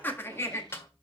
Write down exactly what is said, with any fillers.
(no speech)